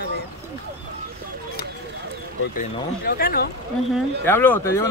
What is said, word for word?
A ver. ¿Por qué no? Creo que no. Uh-huh. Diablo, te dio